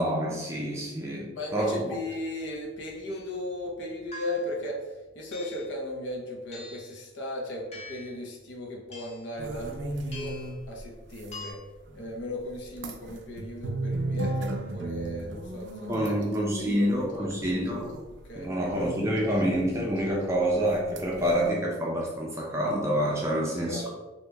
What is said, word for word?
Ma sì, sì, Ma invece proprio pe- periodo, periodo ideale perché io stavo cercando un viaggio per quest'estate, cioè per periodo estivo che può andare da luglio a settembre. Eh, me lo consigli come periodo per il Vietnam oppure non so, zona con- consiglio, Thailandia? consiglio, Ok. no, no, consiglio vivamente. L'unica cosa è che preparati che fa abbastanza caldo, eh, cioè nel senso,